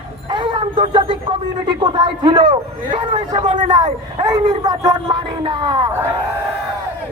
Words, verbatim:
এই আন্তর্জাতিক কমিউনিটি কোথায় ছিল? কেন এসে বলে নাই এই নির্বাচন মানি না?